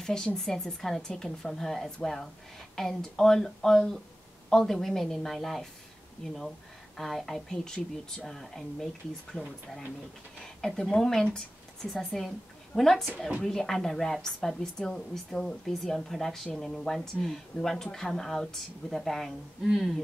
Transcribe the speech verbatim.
fashion sense is kind of taken from her as well. And all all all the women in my life, you know, I, I pay tribute uh, and make these clothes that I make. At the moment, Sisase, we're not really under wraps, but we still we're still busy on production, and we want mm. we want to come out with a bang. Mm. You